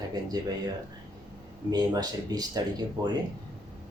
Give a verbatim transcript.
থাকেন যে ভাইয়া মে মাসের বিশ তারিখের পরে